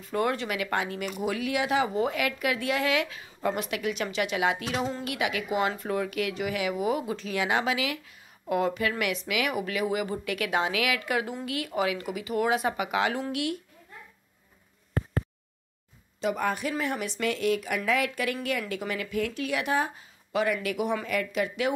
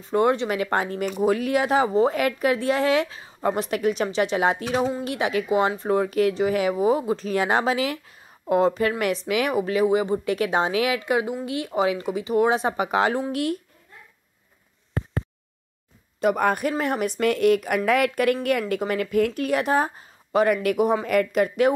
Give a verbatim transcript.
Floor जो मैंने पानी में घोल लिया था वो ऐड कर दिया है और मुस्तकिल चमचा चलाती रहूँगी ताकि कॉर्नफ्लोर के जो है वो गुठलियाँ ना बने। और फिर मैं इसमें उबले हुए भुट्टे के दाने ऐड कर दूँगी और इनको भी थोड़ा सा पका लूँगी। तो अब आखिर में हम इसमें एक अंडा ऐड करेंगे। अंडे को मैंने फेंट लिया था और अंडे को हम ऐड करते